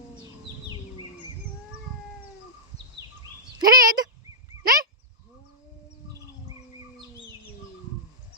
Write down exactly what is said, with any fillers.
Nereye?